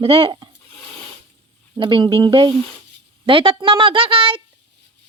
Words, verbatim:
Bade. Nabing-bing-bing. Dahil tat na maga kahit.